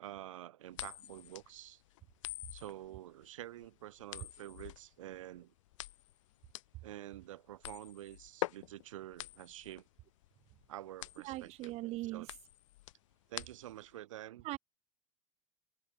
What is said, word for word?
uh, impactful books. So sharing personal favorites and and the profound ways literature has shaped our perspective. Actually, So Elise. thank you so much for your time.